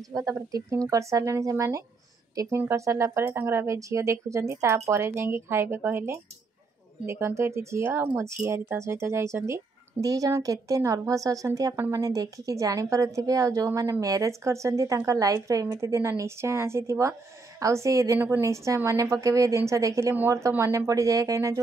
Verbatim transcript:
तापर टिफिन कर सारे से माने टिफिन कर सारा पर झील देखुं तापर जाकि खाइबे कहले देखो ये झी आ मो झीआरी ता सहित जाइछंदी दी जन केते नर्भस अच्छा आपण मैंने देखिकी जानीपे आ जो मैंने मैरेज कर लाइफ एमती दिन निश्चय आसी आउ से दिन को निश्चय मन पकेबे जिनस देखिले मोर तो मन पड़ जाए कहीं जो